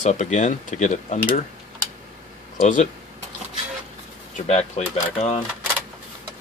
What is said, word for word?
Up again to get it under. Close it. Put your back plate back on.